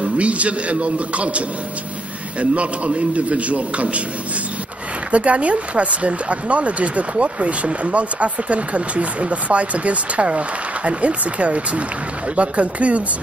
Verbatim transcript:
region and on the continent, and not on individual countries. The Ghanaian president acknowledges the cooperation amongst African countries in the fight against terror and insecurity, but concludes